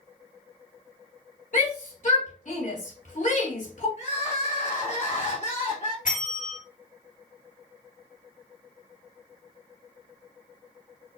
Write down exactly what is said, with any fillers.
Mister Penis, please pull.